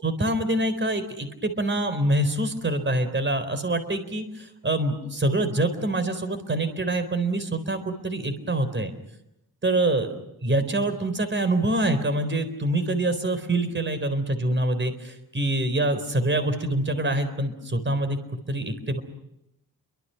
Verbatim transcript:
स्वतःमध्ये नाही का एक एकटेपणा महसूस करत आहे. त्याला असं वाटतंय, की अ, सगळं जग तर माझ्यासोबत कनेक्टेड आहे, पण मी स्वतः कुठेतरी एकटा होतोय. तर अ, याच्यावर तुमचा काही अनुभव आहे का? म्हणजे तुम्ही कधी असं फील केलंय का तुमच्या जीवनामध्ये, की या सगळ्या गोष्टी तुमच्याकडे आहेत, पण स्वतःमध्ये कुठेतरी एकटेपणा